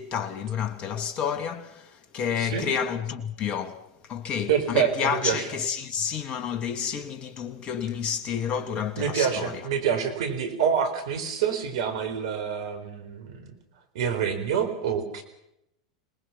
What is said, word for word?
dettagli durante la storia che sì. creano dubbio, ok? Perfetto, a me piace, piace che si insinuano dei semi di dubbio, di mistero durante mi la piace, storia. Mi piace, quindi Oakmis si chiama il, il regno, o